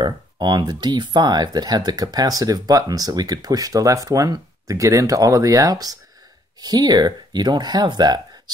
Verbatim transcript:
on the D five that had the capacitive buttons that we could push the left one to get into all of the apps. Here, you don't have that.